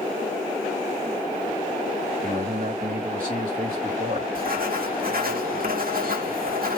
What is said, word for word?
You know, I've never been able to see his face before.